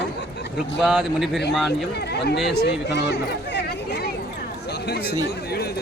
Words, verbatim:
ఋగ్వాది మునిభిర్మాన్యం Vande Shri వికనోద్భవం Shri